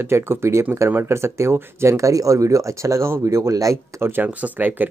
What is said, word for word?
Chat को PDF में convert कर सकते हो। जानकारी और वीडियो अच्छा लगा हो वीडियो को लाइक और चैनल को सब्सक्राइब कर